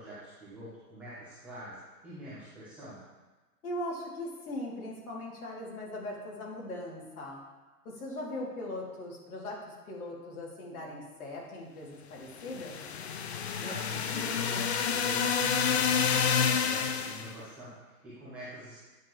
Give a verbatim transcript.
projetos piloto com metas claras e menos pressão? Eu acho que sim, principalmente áreas mais abertas à mudança. Você já viu pilotos, projetos pilotos assim darem certo em empresas parecidas? Já sim, viu? Projetos com muita inovação e com metas